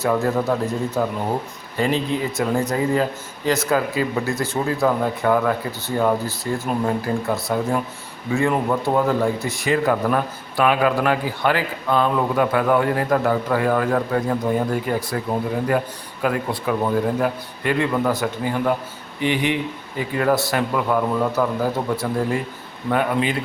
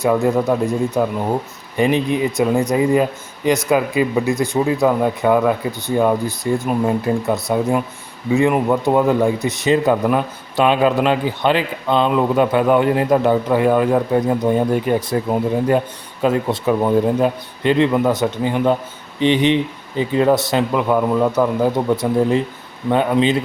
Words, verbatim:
ਚੱਲਦੇ ਆ ਤਾਂ ਤੁਹਾਡੀ ਜਿਹੜੀ ਧਰਨ ਉਹ ਹੈ ਨਹੀਂ ਗੀ। ਇਹ ਚੱਲਣੇ ਚਾਹੀਦੇ ਆ। ਇਸ ਕਰਕੇ ਵੱਡੀ ਅਤੇ ਛੋਟੀ ਧਰਨ ਦਾ ਖਿਆਲ ਰੱਖ ਕੇ ਤੁਸੀਂ ਆਪਦੀ ਸਿਹਤ ਨੂੰ ਮੇਨਟੇਨ ਕਰ ਸਕਦੇ ਹੋ। ਵੀਡੀਓ ਨੂੰ ਵੱਧ ਤੋਂ ਵੱਧ ਲਾਈਕ ਅਤੇ ਸ਼ੇਅਰ ਕਰ ਦੇਣਾ, ਤਾਂ ਕਰ ਦੇਣਾ ਕਿ ਹਰ ਇੱਕ ਆਮ ਲੋਕ ਦਾ ਫਾਇਦਾ ਹੋ ਜਾਵੇ। ਨਹੀਂ ਤਾਂ ਡਾਕਟਰ ਹਜ਼ਾਰ ਹਜ਼ਾਰ ਰੁਪਏ ਦੀਆਂ ਦਵਾਈਆਂ ਦੇ ਕੇ ਐਕਸਰੇ ਕਰਵਾਉਂਦੇ ਰਹਿੰਦੇ ਆ, ਕਦੇ ਕੁਛ ਕਰਵਾਉਂਦੇ ਰਹਿੰਦੇ ਆ, ਫਿਰ ਵੀ ਬੰਦਾ ਸੈੱਟ ਨਹੀਂ ਹੁੰਦਾ। ਇਹੀ ਇੱਕ ਜਿਹੜਾ ਸਿੰਪਲ ਫਾਰਮੂਲਾ ਧਰਨ ਦਾ, ਇਹ ਤੋਂ ਬਚਣ ਦੇ ਲਈ ਮੈਂ ਉਮੀਦ